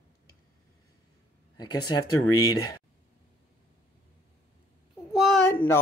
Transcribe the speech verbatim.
I guess I have to read. What? No.